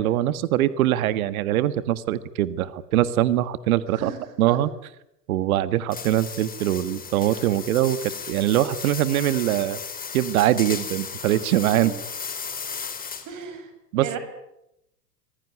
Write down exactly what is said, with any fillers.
اللي هو نفس طريقة كل حاجة يعني هي غالبًا كانت نفس طريقة الكبدة، حطينا السمنة وحطينا الفراخ قطعناها، وبعدين حطينا الفلفل والطماطم وكده، وكانت يعني اللي هو حسينا إن إحنا بنعمل آه، كبدة عادي جدًا، ما فرقتش معانا. إيه بس رأ